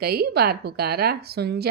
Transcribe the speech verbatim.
कई बार पुकारा, सुन जा।